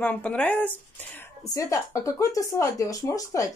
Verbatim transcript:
Вам понравилось? Света, а какой ты салат делаешь? Можешь сказать?